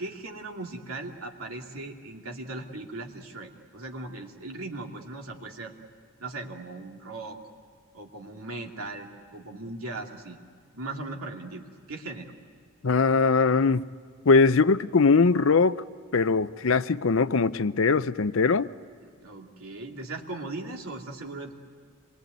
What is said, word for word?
¿qué género musical aparece en casi todas las películas de Shrek? O sea, como que el, el ritmo, pues, ¿no? O sea, puede ser, no sé, como un rock, o como un metal, o como un jazz, así. Más o menos para que me entiendas. ¿Qué género? Ah, pues yo creo que como un rock, pero clásico, ¿no? Como ochentero, setentero. Ok. ¿Deseas comodines o estás seguro de